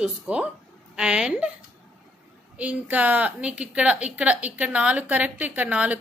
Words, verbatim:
చూసుకో. అండ్ ఇంకా నీకు ఇక్కడ ఇక్కడ ఇక్కడ నాలుగు కరెక్ట్, ఇక్కడ నాలుగు